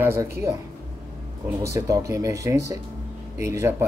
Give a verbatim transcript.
Caso aqui, ó, quando você toca em emergência, ele já aparece.